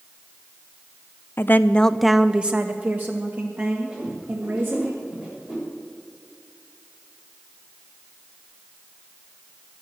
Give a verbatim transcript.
I then knelt down beside the fearsome-looking thing, and raising it